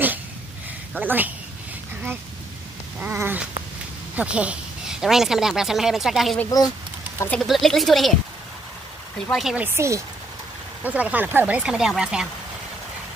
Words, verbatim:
Hold it, mommy. Alright. Uh, okay. The rain is coming down, bro. So my hair been struck out. Here's big blue. I'm gonna take the blue. Listen to it here. Because you probably can't really see. Let me see if I can find a puddle, but it's coming down, bro, fam.